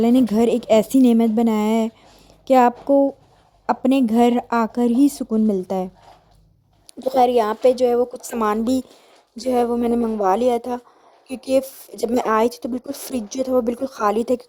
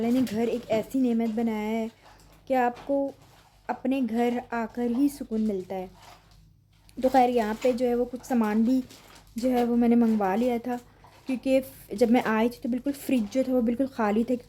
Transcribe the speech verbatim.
अल्लाह ने घर एक ऐसी नेमत बनाया है कि आपको अपने घर आकर ही सुकून मिलता है। तो खैर यहाँ पे जो है वो कुछ सामान भी जो है वो मैंने मंगवा लिया था, क्योंकि जब मैं आई थी तो बिल्कुल फ्रिज जो था वो बिल्कुल ख़ाली था,